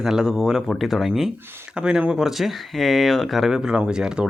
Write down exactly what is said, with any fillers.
നല്ലതുപോലെ പൊട്ടി തുടങ്ങി. അപ്പോൾ ഇനി നമുക്ക് കുറച്ച് കറിവേപ്പില നമുക്ക് ചേർത്ത് കൊടുക്കാം.